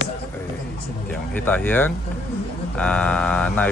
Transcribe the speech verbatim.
Yang hitahian, uh,